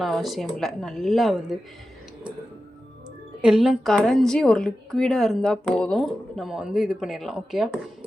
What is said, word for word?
அவசியம் இல்லை. நல்லா வந்து எல்லாம் கரைஞ்சி ஒரு லிக்விடாக இருந்தால் போதும், நம்ம வந்து இது பண்ணிடலாம். ஓகே.